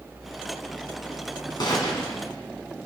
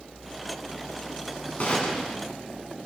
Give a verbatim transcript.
(no speech)